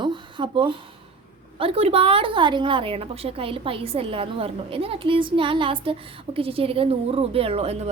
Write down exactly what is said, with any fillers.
അപ്പോൾ അവർക്ക് ഒരുപാട് കാര്യങ്ങൾ അറിയണം, പക്ഷേ കയ്യിൽ പൈസ ഇല്ല എന്ന് പറഞ്ഞു. എന്നാൽ അറ്റ്ലീസ്റ്റ് ഞാൻ ലാസ്റ്റ് ഓക്കെ ചേച്ചി എനിക്ക് നൂറ് രൂപയുള്ളൂ എന്ന് പറഞ്ഞു.